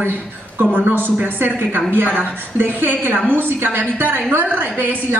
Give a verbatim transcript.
Como no supe hacer que cambiara, dejé que la música me habitara y no al revés, y la